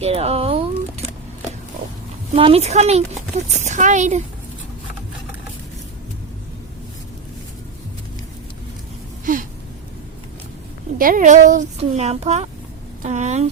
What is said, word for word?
Get out. Mommy's coming. Let's hide. There goes Grandpa and